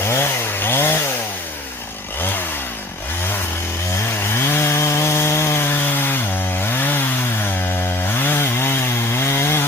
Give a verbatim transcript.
(no speech)